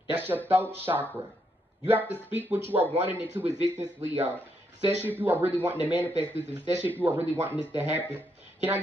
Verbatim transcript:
That's your throat chakra. You have to speak what you are wanting into existence, Leo. Especially if you are really wanting to manifest this, especially if you are really wanting this to happen. Can I